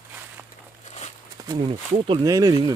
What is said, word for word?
นี่นี่ตู้ต้นใหญ่เลยนี่